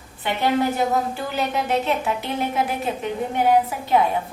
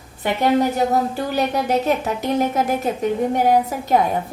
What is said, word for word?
second में जब हम टू लेकर देखे, थर्टीन लेकर देखे, फिर भी मेरा आंसर क्या आया